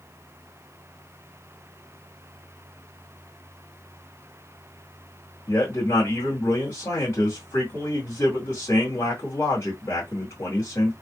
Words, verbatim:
Yet did not even brilliant scientists frequently exhibit the same lack of logic back in the twentieth century?